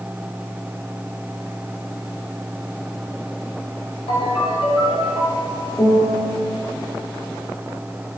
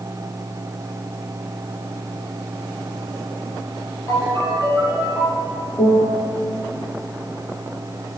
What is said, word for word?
(no speech)